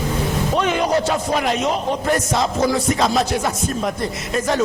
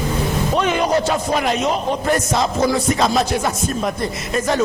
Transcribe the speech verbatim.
oyo yoko chafwa na yo opesa pronostic a match eza simba te eza